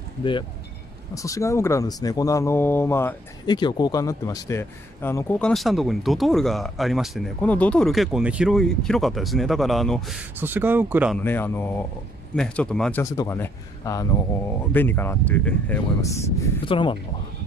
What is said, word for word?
で祖師ヶ谷大倉のですね、このあの、まあ、駅は高架になってまして、あの、高架の下のところにドトールがありましてね、このドトール結構ね、広い、広かったですね。だから、あの、祖師ヶ谷大倉のね、あの、ね、ちょっと待ち合わせとかね、あの、便利かなって思います。ウルトラマンの